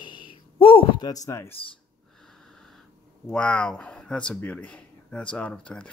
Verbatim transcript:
Woo, that's nice. Wow, that's a beauty. That's out of twenty.